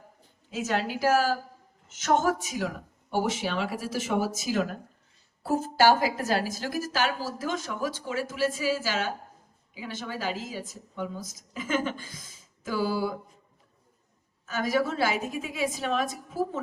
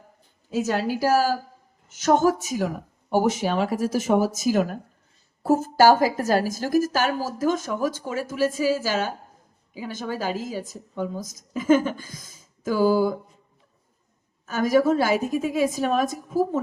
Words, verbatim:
এই জার্নিটা সহজ ছিল না, অবশ্যই আমার কাছে তো সহজ ছিল না, খুব টাফ একটা জার্নি ছিল, কিন্তু তার মধ্যেও সহজ করে তুলেছে যারা, এখানে সবাই দাঁড়িয়েই আছে অলমোস্ট। তো আমি যখন রায়দিঘি থেকে এসেছিলাম আমার কাছে খুব